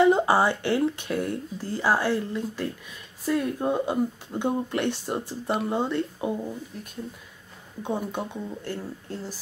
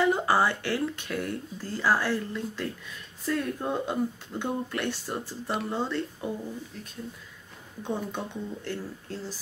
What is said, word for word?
L I N K D I A, LinkedIn. So you go on Google Play Store to download it, or you can go on Google in in the